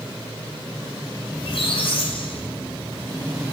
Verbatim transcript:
(no speech)